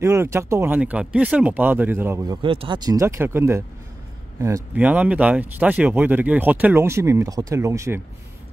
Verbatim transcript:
이걸 작동을 하니까 빛을 못 받아들이더라고요. 그래서 다 진작해 할 건데, 예, 미안합니다. 다시 보여드릴게요. 호텔 농심입니다. 호텔 농심.